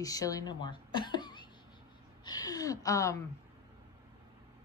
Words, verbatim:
He's chilling no more. um,